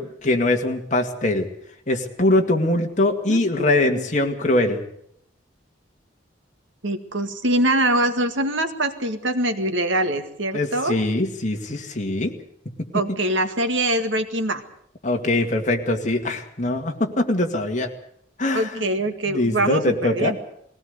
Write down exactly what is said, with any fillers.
que no es un pastel. Es puro tumulto y redención cruel. Y cocinan algo azul. Son unas pastillitas medio ilegales, Eh, ¿cierto? Sí, sí, sí, sí. Ok, la serie es Breaking Bad. Ok, perfecto, sí. Ah, no, no sabía. Ok, ok, Listo, vamos te súper bien. toca.